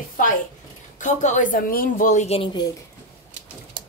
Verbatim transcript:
Fight. Coco is a mean bully guinea pig.